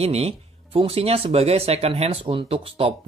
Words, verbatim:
Ini fungsinya sebagai second hands untuk stop